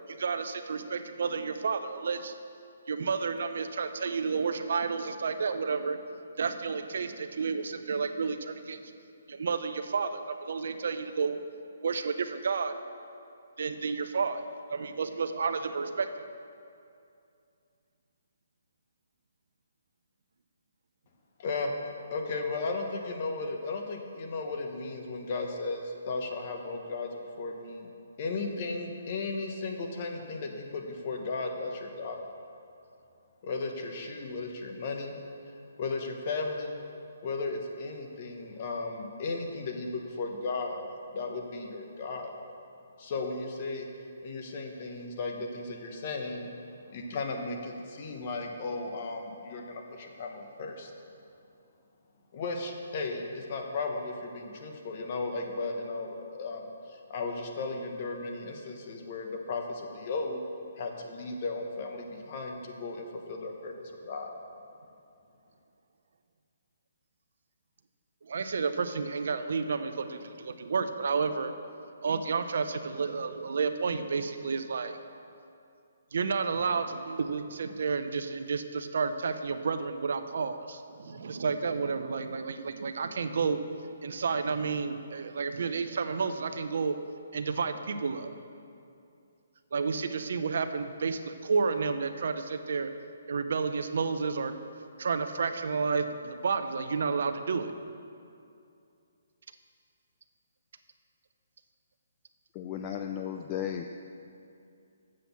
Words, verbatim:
You gotta sit to respect your mother and your father. Unless your mother, I mean, is trying to tell you to go worship idols and stuff like that, whatever. That's the only case that you're able to sit there like really turn against your mother and your father. I mean, those ain't telling you to go worship a different God than, than your father. I mean, you must, must honor them and respect them. Uh, okay, but I don't think you know what it, I don't think you know what it means when God says, "Thou shalt have no gods before me." Anything, any single tiny thing that you put before God, that's your God. Whether it's your shoe, whether it's your money, whether it's your family, whether it's anything, um, anything that you put before God, that would be your God. So when you say, when you're saying things like the things that you're saying, you kind of make it seem like, oh, um, you're gonna put your family first. Which, hey, it's not a problem if you're being truthful, you know, like, but, you know, uh, I was just telling you there were many instances where the prophets of the old had to leave their own family behind to go and fulfill their purpose with God. I ain't say that person ain't got to leave nothing to go do, to go do works, but however, only thing I'm trying to, to lay, uh, lay up on you basically is like, you're not allowed to sit there and just, and just to start attacking your brethren without cause. Just like that, whatever. Like, like, like, like, like I can't go inside. I mean, like if you're the age time of Moses, I can go and divide the people up. Like we sit to see what happened, basically, Korah and them that tried to sit there and rebel against Moses or trying to fractionalize the body. Like you're not allowed to do it. But we're not in those days.